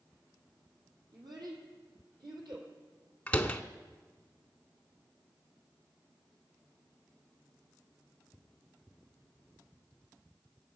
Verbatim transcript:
You ready? Here we go.